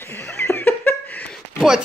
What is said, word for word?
Потім